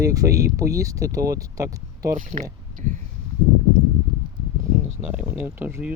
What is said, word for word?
Якщо її поїсти, то от так торкне. Не знаю, вони теж